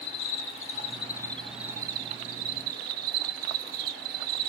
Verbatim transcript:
(no speech)